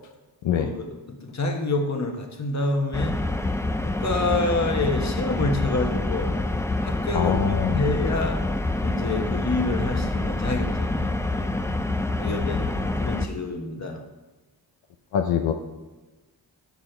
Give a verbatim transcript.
네. 그 어떤 자격 요건을 갖춘 다음에 국가의 시험을 쳐 가지고 합격을 아. 해야 이제 그 일을 할 수 있는 자격증이 부여되는 그런 직업입니다. 국가직업.